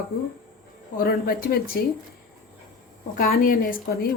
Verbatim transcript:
ఓ రెండు పచ్చిమిర్చి, ఒక ఆనియన్ వేసుకొని